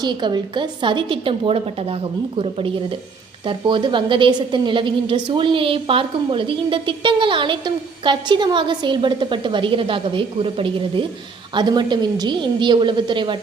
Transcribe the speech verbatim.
ஆட்சியை கவிழ்க்க சதித்திட்டம் போடப்பட்டதாகவும் கூறப்படுகிறது. தற்போது வங்கதேசத்தில் நிலவுகின்ற சூழ்நிலையை பார்க்கும் பொழுது இந்த திட்டங்கள் அனைத்தும் கச்சிதமாக செயல்படுத்தப்பட்டு வருகிறதாகவே கூறப்படுகிறது. அது மட்டுமின்றி இந்திய உளவுத்துறை